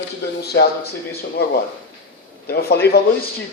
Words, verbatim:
do enunciado que você mencionou agora. Então eu falei valores típicos.